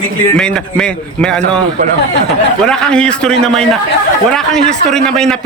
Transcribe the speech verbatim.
May may may ano, wala kang history na may na wala kang history na may na